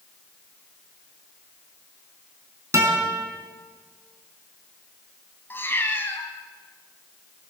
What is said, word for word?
(no speech)